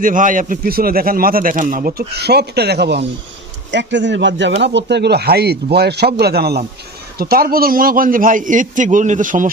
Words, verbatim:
যে ভাই আপনি পিছনে দেখান, মাথা দেখান না, বুঝছো? সবটা দেখাবো আমি, একটা জিনিস বাদ যাবে না। প্রত্যেকগুলো হাইট, বয়স সবগুলো জানালাম। তো তার বদল মনে করেন যে ভাই এর চেয়ে গরু নিতে সমস্যা